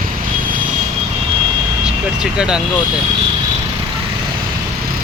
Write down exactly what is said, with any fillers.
चिकट चिकट अंग होते.